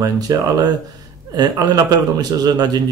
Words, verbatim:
momencie, ale, ale na pewno myślę, że na dzień